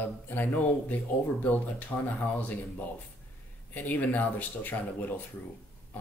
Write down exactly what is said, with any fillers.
Uh, and I know they overbuilt a ton of housing in both. And even now they're still trying to whittle through